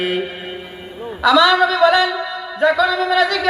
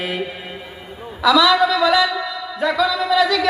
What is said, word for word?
আমার নবী বলেন, যখন আমি মেরাজে